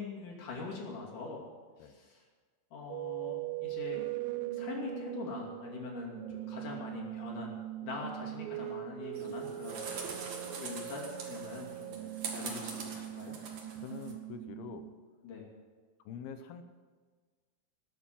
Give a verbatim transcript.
다녀오시고 나서 네. 어 이제 삶의 태도나 아니면은 좀 가장 많이 변한 나 자신이 가장 많이 변한 그런 일자리는 좀 알려주실 수 있을까요? 저는 그 뒤로 네. 동네 산